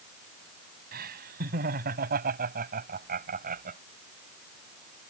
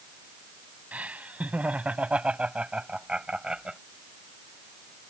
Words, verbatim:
(no speech)